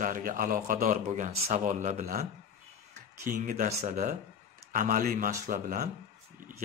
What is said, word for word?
larga aloqador bo'lgan savollar bilan keyingi darslarda amaliy mashqlar bilan